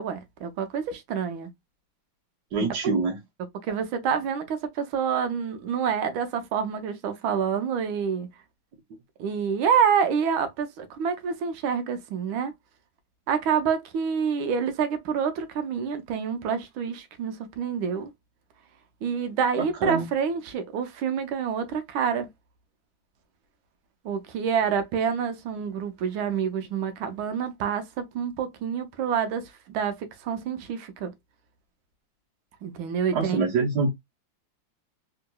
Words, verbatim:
Ué, tem alguma coisa estranha. É por- Mentiu, né? é porque você tá vendo que essa pessoa n- não é dessa forma que eles estão falando e, e é, e a pessoa, como é que você enxerga assim, né? Acaba que ele segue por outro caminho, tem um plot twist que me surpreendeu. E daí pra Bacana. frente, o filme ganhou outra cara. O que era apenas um grupo de amigos numa cabana passa um pouquinho pro lado das- da ficção científica, entendeu? E Nossa, tem. mas eles não,